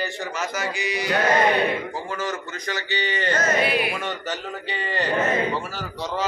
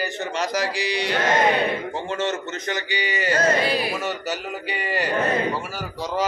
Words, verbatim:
माता की పొంగనూరు పురుషులకి పొంగనూరు తల్లులకి పొంగనూరు కుర్ర